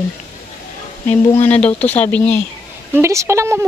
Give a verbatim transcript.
May bunga na daw to, sabi niya eh. Ang bilis palang mamunga.